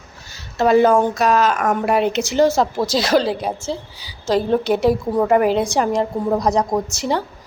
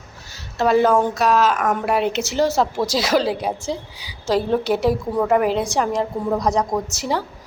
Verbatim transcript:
তারপর লঙ্কা আমরা রেখেছিল সব পচে গলে গেছে, তো এইগুলো কেটে ওই কুমড়োটা বেড়েছে। আমি আর কুমড়ো ভাজা করছি না,